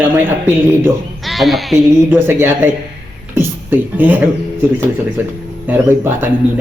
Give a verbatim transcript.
May apelido. Ang apelido sa gihatay, Pistoy. Sorry, sorry, sorry, sorry. Narabay bata ni Mina.